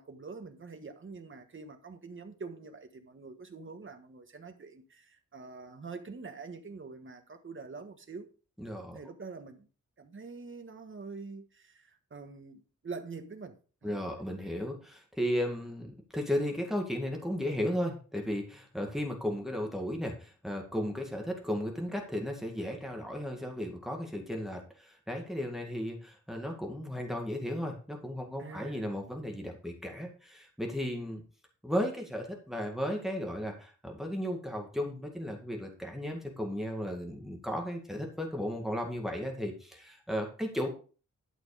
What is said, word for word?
cùng lứa thì mình có thể giỡn, nhưng mà khi mà có một cái nhóm chung như vậy thì mọi người có xu hướng là mọi người sẽ nói chuyện, ờ, hơi kính nể những cái người mà có tuổi đời lớn một xíu. Thì lúc đó là mình cảm thấy nó hơi, ờm, lệch nhịp với mình. Rồi, mình hiểu. Thì, ừm, thực sự thì cái câu chuyện này nó cũng dễ hiểu thôi, tại vì, ờ, khi mà cùng cái độ tuổi nè, ờ, cùng cái sở thích, cùng cái tính cách thì nó sẽ dễ trao đổi hơn so với việc mà có cái sự chênh lệch. Đấy, cái điều này thì, ờ, nó cũng hoàn toàn dễ hiểu thôi, nó cũng không có phải gì À. là một vấn đề gì đặc biệt cả. Vậy thì với cái sở thích và với cái, gọi là, ờ, với cái nhu cầu chung đó chính là cái việc là cả nhóm sẽ cùng nhau là, ừm, có cái sở thích với cái bộ môn cầu lông như vậy á, thì, ờ, cái chủ